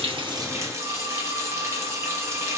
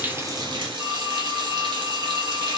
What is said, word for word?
(no speech)